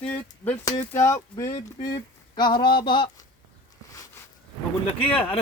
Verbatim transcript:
بتيت بلسيتا بيب بيب كهرباء. بقول لك ايه انا